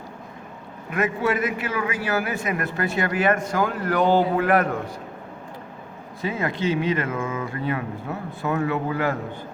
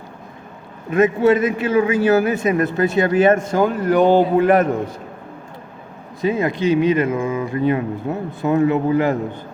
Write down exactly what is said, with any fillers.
Recuerden que los riñones en la especie aviar son lobulados. Sí, aquí miren los riñones, ¿no? Son lobulados.